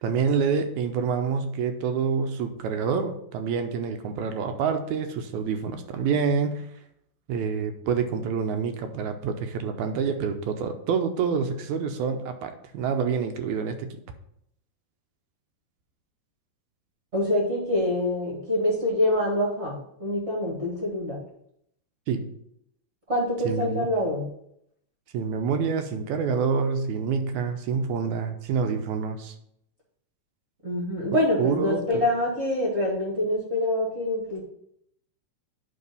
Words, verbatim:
También le informamos que todo su cargador también tiene que comprarlo aparte, sus audífonos también. Eh, puede comprar una mica para proteger la pantalla, pero todo, todo, todos los accesorios son aparte. Nada viene incluido en este equipo. O sea que, que, que me estoy llevando acá, únicamente el celular. Sí, ¿Cuánto cuesta el sin, cargador? sin memoria, sin cargador, sin mica, sin funda, sin audífonos. Ujú. Bueno, pues no Puro esperaba que, realmente no esperaba que, que